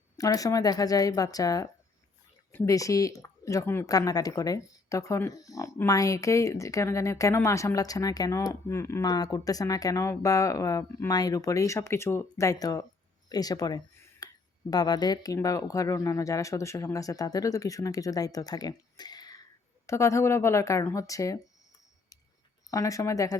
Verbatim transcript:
অনেক সময় দেখা যায় বাচ্চা বেশি যখন কান্নাকাটি করে তখন মায়েকেই কেন জানি কেন মা সামলাচ্ছে না, কেন মা করতেছে না, কেন বা মায়ের উপরেই সব কিছু দায়িত্ব এসে পড়ে। বাবাদের কিংবা ঘরের অন্যান্য যারা সদস্য সংখ্যা আছে তাদেরও তো কিছু না কিছু দায়িত্ব থাকে। তো কথাগুলো বলার কারণ হচ্ছে অনেক সময় দেখা